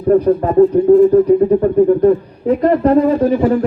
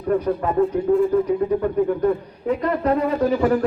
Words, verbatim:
रक्षक बाबू चेंडू येतो, चेंडूची परती करतोय. एकाच धावेवर दोन्ही फलंदाज